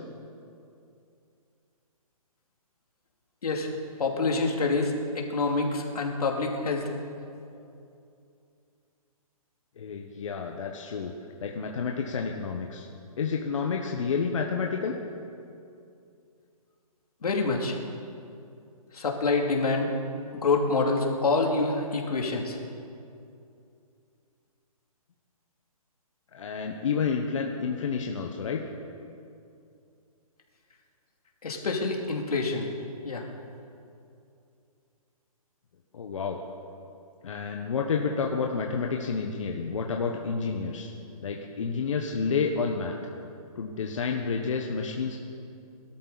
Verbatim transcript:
Yes, population studies, economics, and public health. Eh, yeah, that's true. Like mathematics and economics. Is economics really mathematical? Very much. Supply, demand, growth models, all use equations. And even infl- inflation also, right? Especially inflation. Yeah. Oh, wow. And what if we talk about mathematics in engineering? What about engineers? Like engineers lay on math to design bridges, machines.